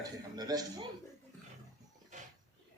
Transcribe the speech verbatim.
हमने रेस्ट